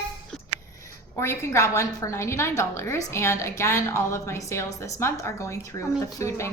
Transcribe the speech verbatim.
Or you can grab one for ninety-nine dollars. And again, all of my sales this month are going through the food bank